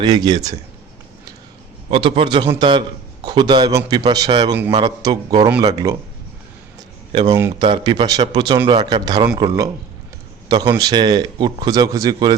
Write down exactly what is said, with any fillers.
হারিয়ে গিয়েছে। অতঃপর যখন তার ক্ষুধা এবং পিপাসা এবং মারাত্মক গরম লাগলো এবং তার পিপাসা প্রচণ্ড আকার ধারণ করলো, তখন সে উট খোঁজাখুঁজি করে